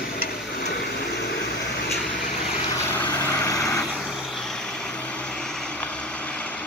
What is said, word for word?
(no speech)